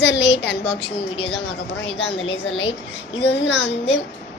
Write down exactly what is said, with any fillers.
Laser light unboxing video தான் பார்க்க போகிறோம். இதுதான் அந்த லேசர் லைட். இது வந்து நான் வந்து